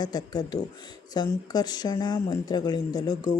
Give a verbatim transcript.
ತಕ್ಕದ್ದು. Sankarshana ಮಂತ್ರಗಳಿಂದಲೂ ಗೌ